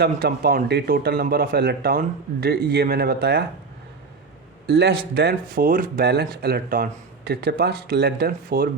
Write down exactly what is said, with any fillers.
some compound D total number of electron, ये मैंने बताया, less than four valence electron, जिसके पास लेस देन फोर